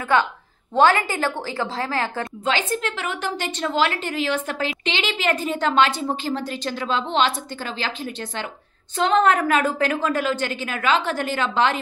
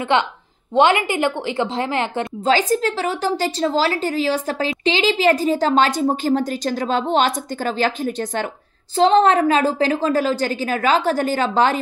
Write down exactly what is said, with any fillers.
కనుక వాలంటీర్లకు ఇక భయమే అక్కర్. వైసీపీ ప్రభుత్వం తెచ్చిన వాలంటీర్ వ్యవస్థపై టీడీపీ అధినేత మాజీ ముఖ్యమంత్రి చంద్రబాబు ఆసక్తికర వ్యాఖ్యలు చేశారు. సోమవారం నాడు పెనుకొండలో జరిగిన రా కదలిరా భారీ